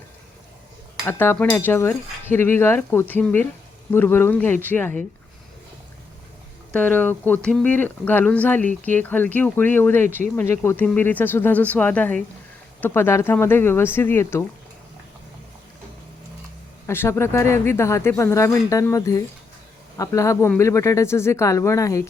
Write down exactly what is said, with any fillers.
आता आपण याच्यावर हिरवीगार कोथिंबीर भुरभरवून घ्यायची आहे. तर कोथिंबीर घालून झाली की एक हलकी उकळी येऊ द्यायची, म्हणजे कोथिंबीरीचा सुद्धा जो स्वाद आहे तो पदार्थामध्ये व्यवस्थित येतो. अशा प्रकारे अगदी दहा ते पंधरा मिनिटांमध्ये आपला हा बोंबील बटाट्याचं जे कालवण आहे